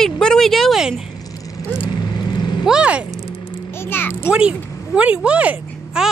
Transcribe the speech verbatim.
What are we doing? What? What do you, what do you, what?